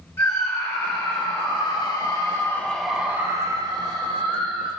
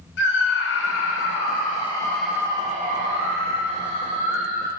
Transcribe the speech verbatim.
(no speech)